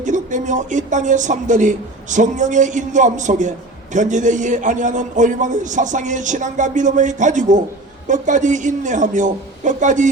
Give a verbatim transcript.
기록되며 이 땅의 삶들이 성령의 인도함 속에 변제되지 아니하는 올바른 사상의 신앙과 믿음을 가지고 끝까지 인내하며 끝까지